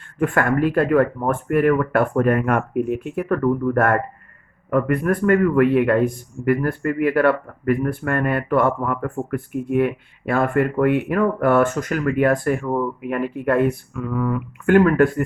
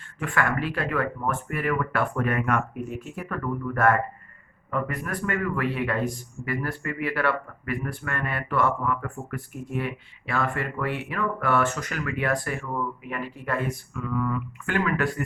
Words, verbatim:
जो फैमिली का जो एटमॉस्फेयर है वो टफ हो जाएगा आपके लिए, ठीक है? तो डोंट डू दैट। और बिजनेस में भी वही है गाइस, बिजनेस पे भी अगर आप बिजनेसमैन हैं तो आप वहाँ पे फोकस कीजिए, या फिर कोई यू नो सोशल मीडिया से हो, यानी कि गाइस फिल्म इंडस्ट्री